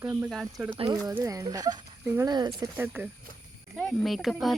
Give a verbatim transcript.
ഒന്ന് കാണിച്ചു കൊടുക്കും. അയ്യോ അത് വേണ്ട, നിങ്ങൾ സെറ്റാക്ക്. മേക്കപ്പ്